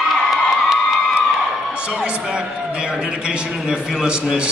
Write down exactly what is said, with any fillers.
So respect their dedication and their fearlessness